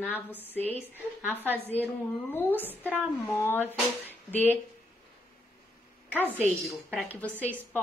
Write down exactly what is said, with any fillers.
ensinar vocês a fazer um lustramóvel de caseiro, para que vocês possam